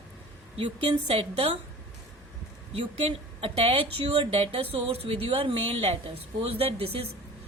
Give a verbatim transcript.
You can set the, you can attach your data source with your main letter. Suppose that this is